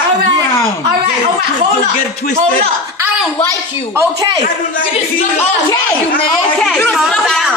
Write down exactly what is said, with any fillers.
All right, Brown. all right, all right. Hold up, get it twisted. Hold up. I don't like you. Okay. I don't like you. Okay. You, man. Okay. You don't